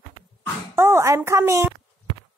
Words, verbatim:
Oh, I'm coming.